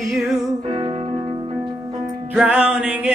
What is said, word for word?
you drowning in